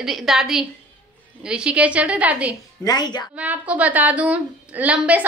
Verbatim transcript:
दादी ऋषिकेश चल रही दादी? नहीं जा। मैं आपको बता दूं, लंबे